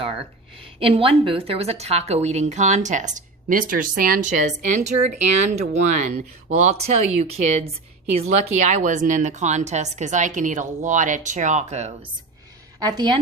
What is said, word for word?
star. In one booth, there was a taco eating contest. Mister Sanchez entered and won. Well, I'll tell you, kids, he's lucky I wasn't in the contest because I can eat a lot of chacos. At the end